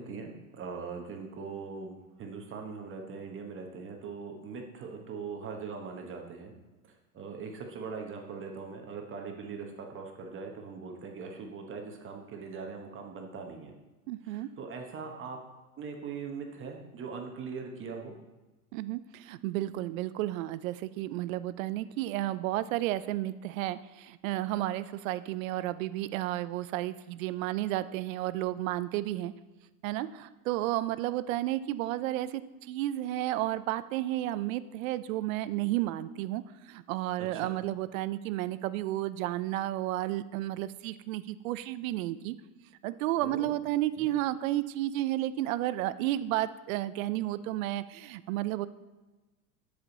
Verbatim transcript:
होती हैं अ, जिनको हिंदुस्तान में हम रहते हैं, इंडिया में रहते हैं, तो मिथ तो हर जगह माने जाते हैं। अ, एक सबसे बड़ा एग्जांपल देता हूँ मैं, अगर काली बिल्ली रास्ता क्रॉस कर जाए तो हम बोलते हैं कि अशुभ होता है, जिस काम के लिए जा रहे हैं वो काम बनता नहीं है। उहुँ, तो ऐसा आपने कोई मिथ है जो अनक्लियर किया हो? उहुँ। बिल्कुल, बिल्कुल हाँ, जैसे कि मतलब होता है ना कि अ, बहुत सारे ऐसे मिथ हैं अ, हमारे सोसाइटी में और अभी भी अ, वो सारी चीज़ें माने जाते हैं और लोग मानते भी हैं, है ना? तो अ, मतलब होता है ना कि बहुत सारे ऐसे चीज़ हैं और बातें हैं या मिथ है जो मैं नहीं मानती हूँ और अ, अच्छा। मतलब होता है ना कि मैंने कभी वो जानना वाल मतलब सीखने की कोशिश भी नहीं की। अ, तो मतलब ओह! होता है ना कि ओके। हाँ, कई चीज़ें हैं लेकिन अगर अ, एक बात अ, कहनी हो तो मैं मतलब